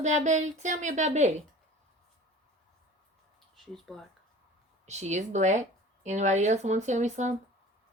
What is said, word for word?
Baby, tell me about Betty. She's black. She is black. Anybody else want to tell me something?